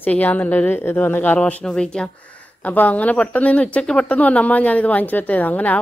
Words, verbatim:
ചെയ്യാമെന്നുള്ളൊരു ഇത് വന്ന് കാർ വാഷിന് ഉപയോഗിക്കാം. അപ്പോൾ അങ്ങനെ പെട്ടെന്ന് ഇന്ന് ഉച്ചയ്ക്ക് പെട്ടെന്ന് പറഞ്ഞു അമ്മ ഞാനിത് വാങ്ങിച്ചു വെച്ചത്. അങ്ങനെ ആ